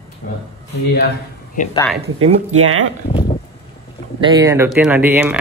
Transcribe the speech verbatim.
Hiện tại thì cái mức giá đây đầu tiên là đi em